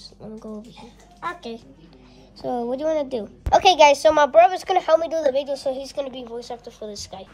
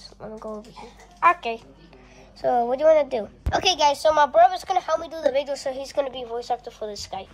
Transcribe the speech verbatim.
Let me go over here. Okay. So what do you want to do? Okay, guys. So my brother's gonna help me do the video, so he's gonna be voice actor for this guy.